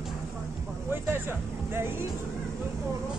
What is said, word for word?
Oi, Teixeira. dez